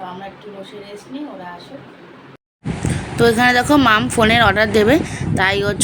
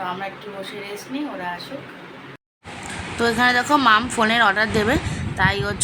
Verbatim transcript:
আমরা একটু বসে রেস্ট নিই, ওরা আসুক। তো এখানে দেখো মাম ফোনের অর্ডার দেবে, তাই ও